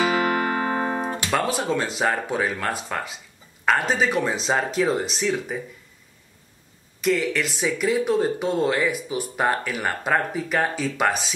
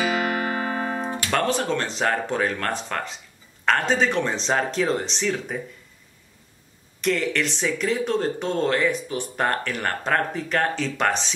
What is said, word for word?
Vamos a comenzar por el más fácil. Antes de comenzar, quiero decirte que el secreto de todo esto está en la práctica y paciencia.